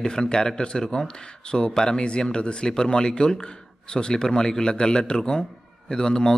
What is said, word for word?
Different characters இருக்கும். So பாரமீசியம்ன்றது slipper molecule. So slipper மாலிக்யூலில் கல்லட் இருக்கும். இது வந்து மவுத்